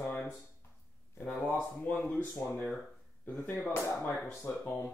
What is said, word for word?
times, and I lost one loose one there. But the thing about that micro slip foam